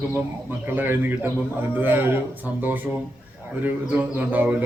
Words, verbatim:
മക്കളുടെ കയ്യിൽ നിന്ന് കിട്ടുമ്പം അതിൻ്റെതായ ഒരു സന്തോഷവും ഒരു ഇതും ഇതുണ്ടാവുമല്ലോ.